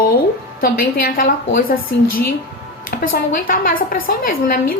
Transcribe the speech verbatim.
Ou também tem aquela coisa assim de a pessoa não aguentar mais a pressão mesmo, né?